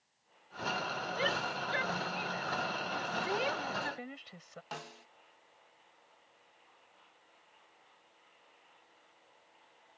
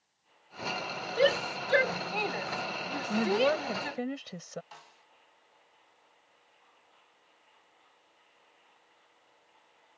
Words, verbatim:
Mister Davis, you see? Has finished his song.